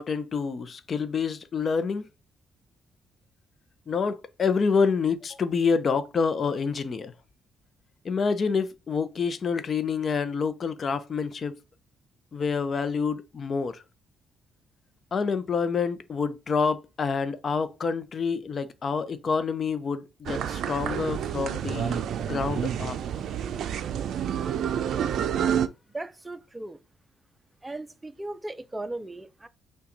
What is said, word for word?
into skill based learning. Not everyone needs to be a doctor or engineer. Imagine if vocational training and local craftsmanship were valued more. Unemployment would drop and our country, like our economy, would get stronger from the ground up. That's so true. And speaking of the economy,